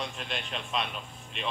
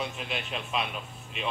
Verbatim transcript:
confidential fund of the